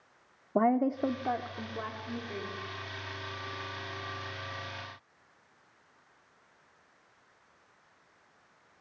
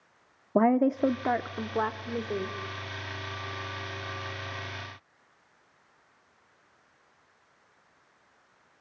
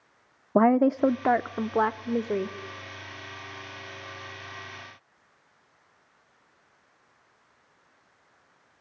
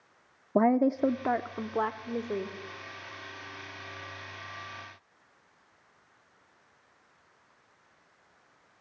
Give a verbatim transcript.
Why are they so dark from black misery?